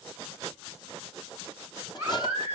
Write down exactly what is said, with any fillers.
(no speech)